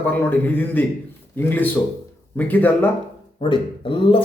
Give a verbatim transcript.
ಬರಲ್ಲ ನೋಡಿ, ಹಿಂದಿ, ಇಂಗ್ಲೀಷು, ಮಿಕ್ಕಿದೆಲ್ಲ ನೋಡಿ ಎಲ್ಲ